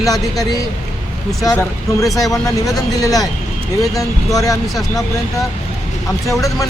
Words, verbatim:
जिल्हाधिकारी तुषार ठोंबरे साहेबांना निवेदन दिलेलं आहे. निवेदनद्वारे आम्ही शासनापर्यंत आमचं एवढंच म्हणणं